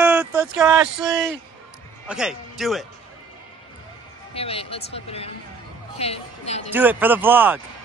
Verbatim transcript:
Let's go, Ashley. Okay, do it. Here, wait. Let's flip it around. Okay, now do, do it. it for the vlog.